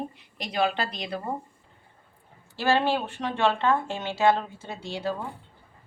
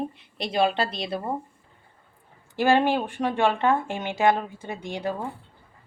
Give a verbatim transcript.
এই জলটা দিয়ে দেবো। এবার আমি এই উষ্ণ জলটা এই মেটে আলুর ভিতরে দিয়ে দেবো।